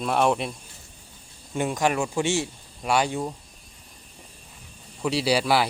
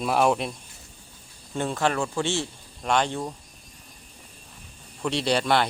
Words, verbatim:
มาเอาเนี่ยหนึ่งคันรถพอดีหลายอยู่พอดีแดดมา